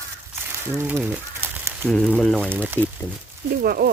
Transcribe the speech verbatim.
โอ้ยเนี่ยอืมมันหน่อยมาติดกันดีกว่าโอ้